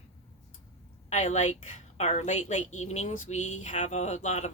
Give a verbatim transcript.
I like our late, late evenings. We have a lot of